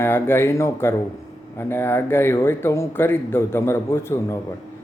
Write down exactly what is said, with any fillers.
આગાહી ન કરું અને આગાહી હોય તો હું કરી જ દઉં, તમારે પૂછવું ન પડે.